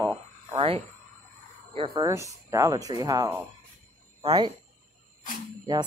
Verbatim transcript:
right? Your first Dollar Tree haul, right? Yes.